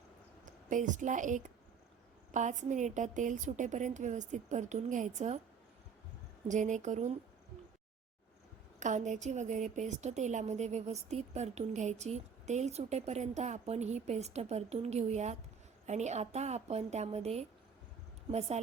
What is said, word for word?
पेस्टला एक पाच मिनिटं तेल सुटेपर्यंत व्यवस्थित परतून घ्यायचं, जेणेकरून कांद्याची वगैरे पेस्ट तेलामध्ये व्यवस्थित परतून घ्यायची। तेल सुटेपर्यंत आपण ही पेस्ट परतून घेऊयात आणि आता आपण त्यामध्ये मसाले